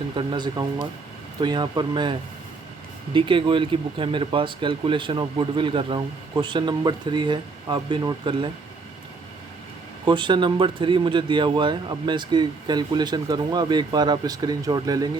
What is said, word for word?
करना सिखाऊंगा। तो यहाँ पर मैं डी के गोयल की बुक है मेरे पास, कैलकुलेशन ऑफ गुडविल कर रहा हूँ। क्वेश्चन नंबर थ्री है, आप भी नोट कर लें। क्वेश्चन नंबर थ्री मुझे दिया हुआ है, अब मैं इसकी कैलकुलेशन करूँगा। अब एक बार आप स्क्रीनशॉट ले लेंगे।